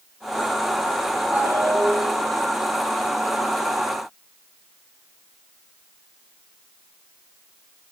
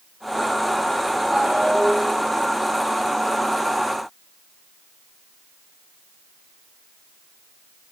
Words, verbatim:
(no speech)